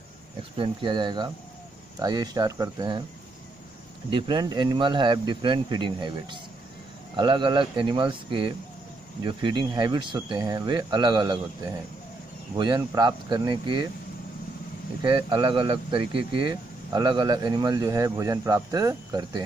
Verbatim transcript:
Explain किया जाएगा। तो आइए स्टार्ट करते हैं। Different animal have different feeding habits. अलग अलग एनिमल्स के जो फीडिंग हैबिट्स होते हैं वे अलग अलग होते हैं। भोजन प्राप्त करने के ठीक है अलग अलग तरीके के अलग अलग एनिमल जो है भोजन प्राप्त करते हैं।